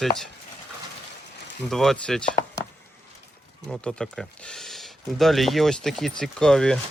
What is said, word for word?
двадцять, ну то таке. Далі є ось такі цікаві